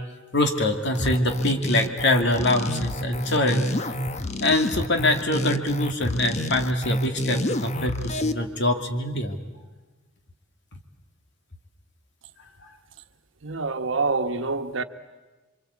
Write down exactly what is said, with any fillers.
Rooster, considering the peak like travel allowances, insurance, and supernatural contribution, and financially a big step compared to similar jobs in India. Yeah, wow, you know that.